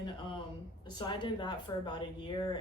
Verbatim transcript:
And um, so I did that for about a year.